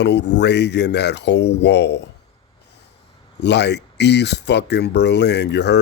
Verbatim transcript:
Ronald Reagan that whole wall. Like East fucking Berlin, you heard?